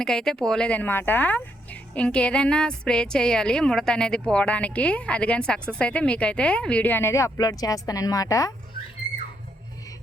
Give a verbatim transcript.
అయితే పోలేదన్నమాట. ఇంకేదైనా స్ప్రే చేయాలి ముడత అనేది పోవడానికి, అది కానీ సక్సెస్ అయితే మీకైతే వీడియో అనేది అప్లోడ్ చేస్తానన్నమాట.